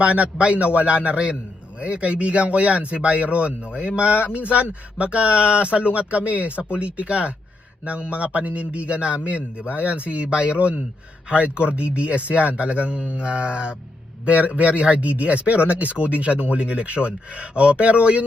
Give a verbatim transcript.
panatbay na wala na rin. Okay, kaibigan ko yan, si Byron. Okay, Ma, minsan magkasalungat kami sa politika ng mga paninindigan namin, di ba? Yan si Byron, hardcore D D S yan, talagang uh, very, very hard D D S, pero nag-isko din siya nung huling eleksyon. Oh, pero yun